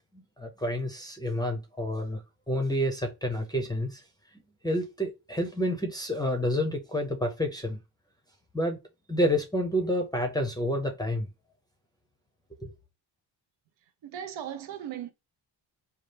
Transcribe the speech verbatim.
uh, twice a month or only a certain occasions, health health benefits uh, doesn't require the perfection, but they respond to the patterns over the time. There's also men-